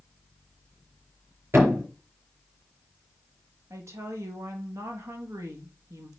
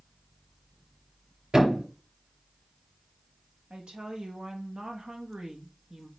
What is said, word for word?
I tell you, I'm not hungry, he